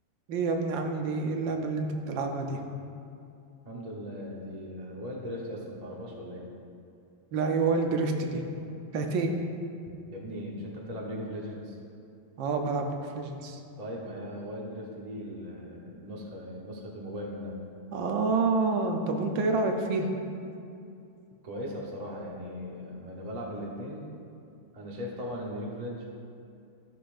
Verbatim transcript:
ايه يا ابني عامل ايه ايه اللعبة اللي انت بتلعبها دي؟ الحمد لله. دي وايلد دريفت يا اسطى، ما تعرفهاش ولا ايه؟ لا ايه وايلد دريفت دي؟ بتاعت ايه؟ يا ابني مش انت بتلعب ليج اوف ليجندز؟ اه بلعب ليج اوف ليجندز. طيب ما هي وايلد دريفت دي ال- النسخه نسخه الموبايل منها. اه طب وانت ايه رأيك فيها؟ كويسه بصراحه، يعني اما انا بلعب الاثنين. انا شايف طبعا ان ليج اوف